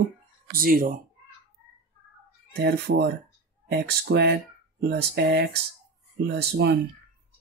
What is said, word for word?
zero. Therefore, x squared plus x plus one